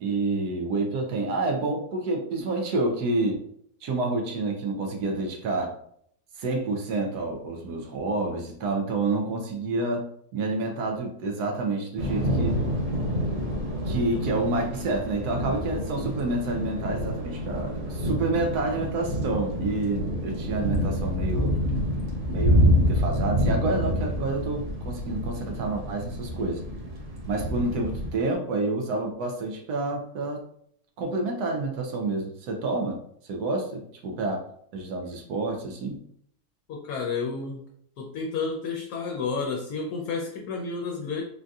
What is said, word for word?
E whey protein. Ah, é bom porque principalmente eu que tinha uma rotina que não conseguia dedicar cem por cento ao- aos meus hobbies e tal, então eu não conseguia me alimentar do- exatamente do jeito que, que, que é o mais certo, né? Então acaba que são suplementos alimentares exatamente para suplementar a alimentação. E eu tinha alimentação meio, meio defasada, assim, agora não, que agora eu tô conseguindo concentrar mais nessas coisas. Mas por não ter muito tempo, aí eu usava bastante para complementar a alimentação mesmo. Você toma? Você gosta? Tipo, para ajudar nos esportes, assim? Pô, cara, eu tô tentando testar agora, assim, eu confesso que pra mim uma das grandes